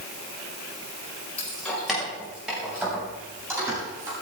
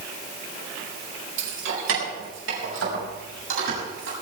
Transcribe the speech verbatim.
(no speech)